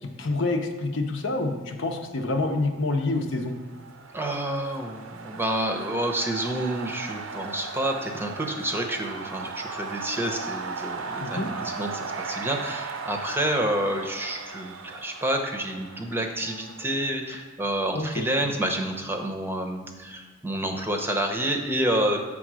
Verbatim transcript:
qui pourrait expliquer tout ça ou tu penses que c'était vraiment uniquement lié aux saisons? Ah, ou bah, aux saisons, je pense pas, peut-être un peu, parce que c'est vrai que, enfin, tu toujours fait des siestes et les les années Mmh. précédentes, ça se passait bien. Après, heu, je te cache pas que j'ai une double activité, heu, en OK. freelance, bah, j'ai mon tra mon, hem, mon emploi salarié et heu